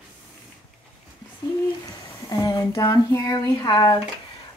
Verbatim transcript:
See? And down here we have